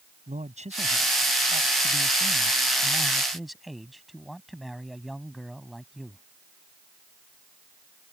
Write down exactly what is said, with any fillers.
Lord Chiselhurst ought to be ashamed, a man of his age, to want to marry a young girl like you.